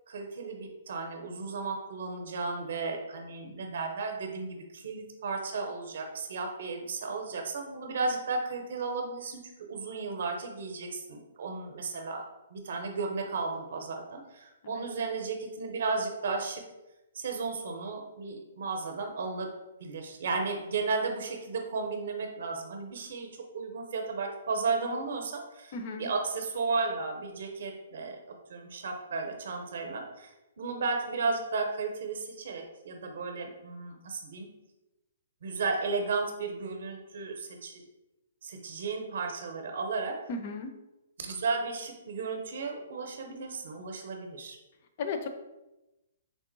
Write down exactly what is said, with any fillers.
Kaliteli bir tane, uzun zaman kullanacağın ve, hani, ne derler, dediğim gibi kilit parça olacak siyah bir elbise alacaksan bunu birazcık daha kaliteli alabilirsin çünkü uzun yıllarca giyeceksin. Onun mesela bir tane gömlek aldım pazardan. Onun üzerine ceketini birazcık daha şık, sezon sonu bir mağazadan alınabilir. Yani genelde bu şekilde kombinlemek lazım. Hani bir şeyi çok uygun fiyata belki pazardan alıyorsan Hı hı. bir aksesuarla, bir ceketle, atıyorum şapkayla, çantayla bunu belki birazcık daha kaliteli seçerek ya da böyle, ımm, nasıl diyeyim, güzel, elegant bir görüntü seçi seçeceğin parçaları alarak Hı hı. güzel bir şık bir görüntüye ulaşabilirsin, ulaşılabilir. Evet, çok